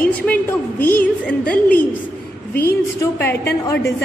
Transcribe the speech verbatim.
arrangement of veins in the leaves. Veins जो pattern और design